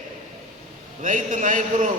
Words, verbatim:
ರೈತ ನಾಯಕರು